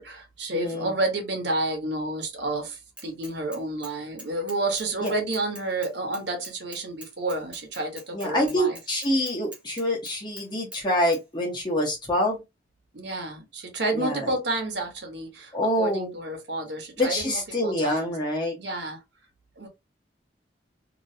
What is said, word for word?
She's Mm. already been diagnosed of taking her own life. Well, well, she's Yeah, already on her uh, on that situation before. She tried to take yeah. her I own think life. she she was she did try when she was twelve. Yeah, she tried Yeah, multiple like times actually, according oh, to her father. She but tried it she's still multiple young, times. right? Yeah,